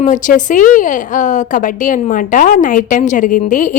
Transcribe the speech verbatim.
వచ్చేసి కబడ్డీ అనమాట. Night time జరిగింది.